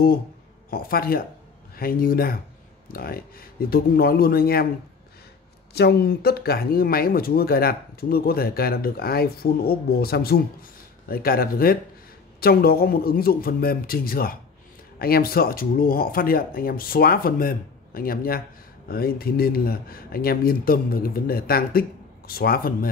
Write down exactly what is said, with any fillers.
họ phát hiện hay như nào. Đấy, thì tôi cũng nói luôn với anh em, trong tất cả những cái máy mà chúng tôi cài đặt, chúng tôi có thể cài đặt được iPhone, Oppo, Samsung. Đấy, cài đặt được hết. Trong đó có một ứng dụng phần mềm chỉnh sửa. Anh em sợ chủ lô họ phát hiện, anh em xóa phần mềm anh em nhá. Đấy, thì nên là anh em yên tâm về cái vấn đề tang tích xóa phần mềm.